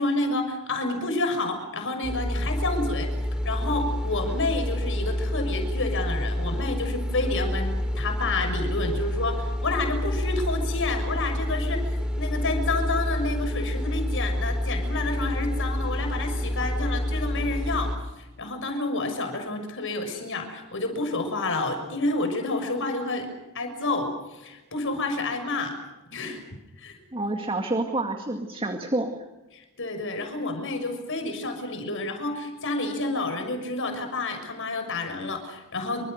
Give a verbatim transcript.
说那个啊，你不学好，然后那个你还犟嘴。然后我妹就是一个特别倔强的人，我妹就是非得要跟她爸理论，就是说我俩这不是偷窃，我俩这个是那个在脏脏的那个水池子里捡的，捡出来的时候还是脏的，我俩把它洗干净了，这个没人要。然后当时我小的时候就特别有心眼儿，我就不说话了，因为我知道我说话就会挨揍，不说话是挨骂。哦，少说话是少错。对对，然后我妹就非得上去理论，然后家里一些老人就知道他爸他妈要打人了，然后